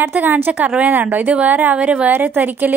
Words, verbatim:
നേരത്തെ കാണിച്ച കറുവേന ഉണ്ടോ, ഇത് വേറെ അവർ വേറെ തരിക്കൽ